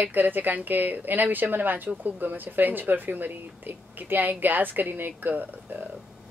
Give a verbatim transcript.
કરે છે કારણ કે એના વિશે મને વાંચવું ખૂબ ગમે છે. ફ્રેન્ચ પરફ્યુમરી, ત્યાં એક ગેસ કરીને એક